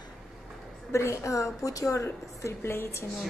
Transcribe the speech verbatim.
Bring, uh, put your fill plates in